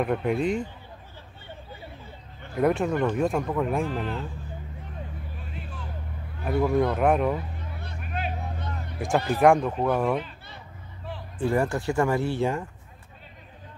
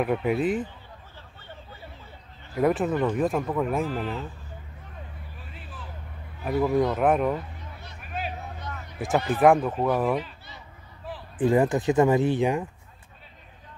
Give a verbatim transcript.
referí. El árbitro no lo vio tampoco el lineman, ¿eh? Algo medio raro. Le está explicando el jugador. Y le dan tarjeta amarilla.